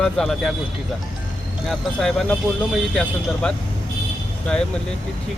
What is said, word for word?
झाला त्या गोष्टीचा. मी आता साहेबांना बोललो म्हणजे त्या संदर्भात. साहेब म्हणले की ठीक